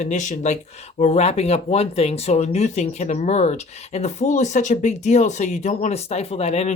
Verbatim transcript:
definition, like we're wrapping up one thing so a new thing can emerge. And the Fool is such a big deal, so you don't want to stifle that energy.